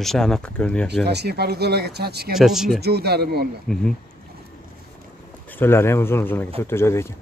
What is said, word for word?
O'sha anaqa ko'rinyapti. Tashqi pardalarga chachishgan o'zimiz jovdari mollar. Tutalari ham uzun-uzun ekan, to'rtta joyda ekan.